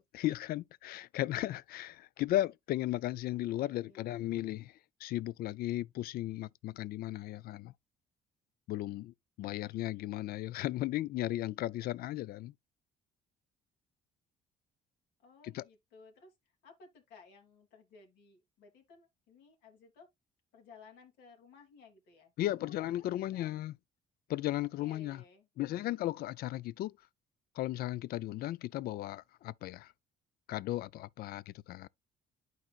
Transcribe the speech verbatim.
Iya kan? Karena kita pengen makan siang di luar daripada milih sibuk lagi pusing mak makan di mana ya kan, belum bayarnya gimana ya kan, mending nyari yang gratisan aja kan. Oh Kita gitu. Terus apa tuh Kak yang terjadi? Berarti itu ini habis itu perjalanan ke rumahnya gitu ya? iya Oh perjalanan ke rumahnya gratisan. perjalanan ke Oke. rumahnya. Biasanya kan kalau ke acara gitu, kalau misalkan kita diundang, kita bawa apa ya, kado atau apa gitu, Kak.